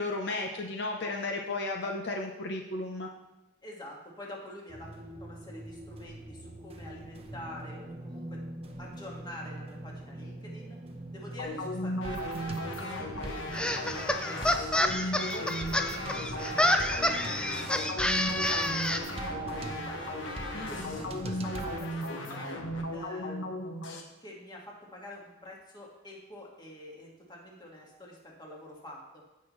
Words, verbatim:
loro metodi, no, per andare poi a valutare un curriculum. Esatto, poi dopo lui mi ha dato tutta una serie di strumenti su come alimentare o comunque aggiornare la mia pagina LinkedIn. Devo dire che sono stati che mi ha fatto pagare un prezzo equo e, e totalmente onesto rispetto al lavoro fatto.